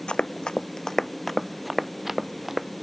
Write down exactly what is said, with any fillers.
(no speech)